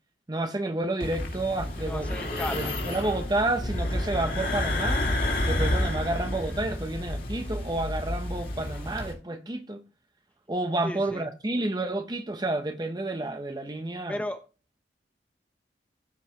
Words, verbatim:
No hacen el vuelo directo hasta No hacen escala. a Bogotá, sino que se van por Panamá, después Panamá agarran Bogotá y después vienen a Quito, o agarran Panamá, después Quito, o van Sí, por sí. Brasil y luego Quito, o sea, depende de la, de la línea. Pero